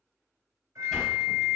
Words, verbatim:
(no speech)